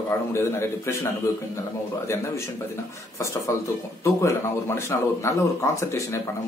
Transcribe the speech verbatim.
வாழ முடியாது, நிறைய டிப்ரெஷன் அனுபவிக்கும் நிலைமை வரும். அது என்ன விஷயம் பாத்தீங்கன்னா, ஃபர்ஸ்ட் ஆஃப் ஆல் தூக்கம். தூக்கம் இல்லைன்னா ஒரு மனுஷனால ஒரு நல்ல ஒரு கான்சென்ட்ரேஷனே பண்ண